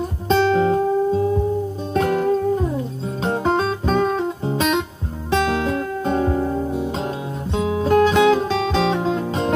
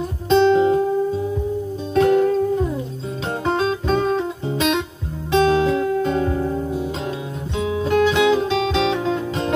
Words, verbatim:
(no speech)